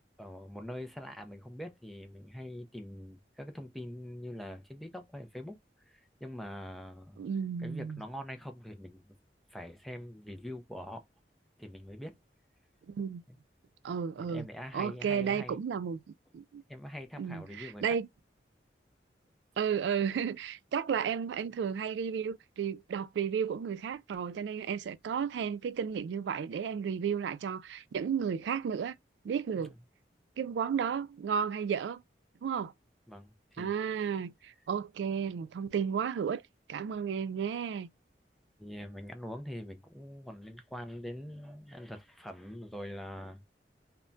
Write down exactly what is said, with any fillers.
ở một nơi xa lạ mình không biết thì mình hay tìm các cái thông tin như là trên TikTok hay Facebook, nhưng mà cái việc Ừm, nó ngon hay không thì mình phải xem review của họ thì mình mới biết. ừm, ừ ừ, Em đã ok, hay hay đây hay cũng là một, em hay tham ừm, khảo review người khác. đây, ừ ừ, chắc là em em thường hay review thì đọc review của người khác rồi, cho nên em sẽ có thêm cái kinh nghiệm như vậy để em review lại cho những người khác nữa, biết được cái quán đó ngon hay dở, đúng không? Vâng À, thì, ok, một thông tin quá hữu ích, cảm ơn em nha. thì mình ăn uống thì mình cũng còn liên quan đến an toàn thực phẩm rồi là